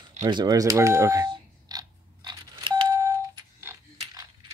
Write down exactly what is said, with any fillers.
Where is it? Where is it? Where is it? Okay.